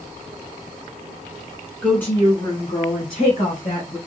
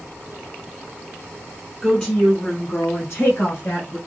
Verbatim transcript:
Go to your room, girl, and take off that